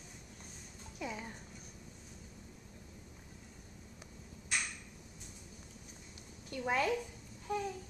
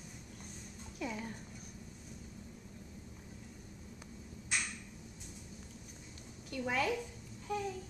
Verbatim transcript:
Yeah. Can you wave? Hey.